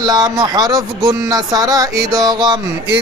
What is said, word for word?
লাম হরফ গুন্না সারা ইদগম।